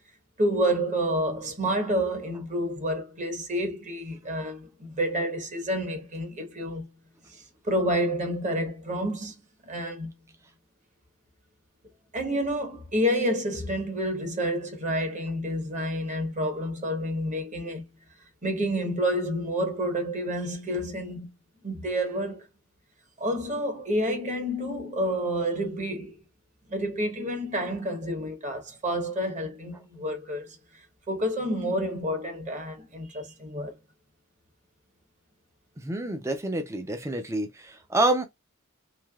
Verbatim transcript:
to work uh, smarter, improve workplace safety, and better decision making if you provide them correct prompts. And and you know, A I assistant will research, writing, design, and problem solving, making it making employees more productive and skills in their work. Also, A I can do uh, repeat, repetitive and time consuming tasks faster, helping workers focus on more important and interesting work. Hmm, definitely, definitely. Um,